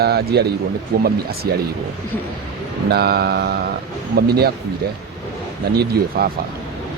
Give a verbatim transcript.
Njiarĩirwo nĩkuo mami aciarĩirwo na mami nĩ akuire na niĩ ndiũĩ baba.